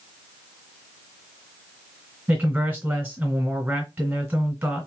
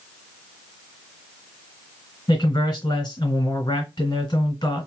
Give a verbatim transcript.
They conversed less and were more wrapped in their own thoughts.